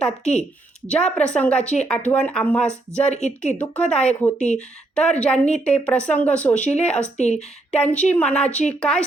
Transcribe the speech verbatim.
सांगतात की ज्या प्रसंगाची आठवण आम्हास जर इतकी दुःखदायक होती तर ज्यांनी ते प्रसंग सोशिले असतील त्यांची मनाची काय